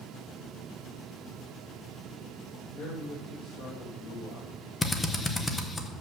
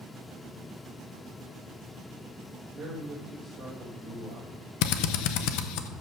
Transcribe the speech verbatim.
Very wicked, started to blow up.